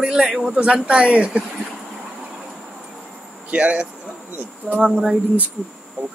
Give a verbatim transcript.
Relax, motor santai. K R F ni? Lawang Riding School.